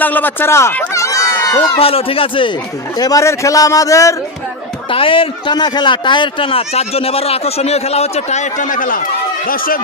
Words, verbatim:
লাগলো বাচ্চারা? খুব ভালো, ঠিক আছে। এবারের খেলা আমাদের টায়ার টানা খেলা, টায়ার টানা চারজন। এবার আকর্ষণীয় খেলা হচ্ছে টায়ার টানা খেলা। দর্শক